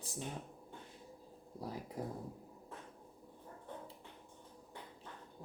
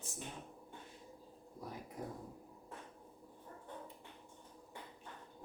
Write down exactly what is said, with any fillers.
It's not like um